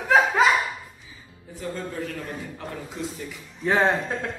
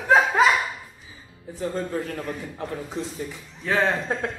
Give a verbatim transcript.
It's a hood version of, a, of an acoustic. Yeah.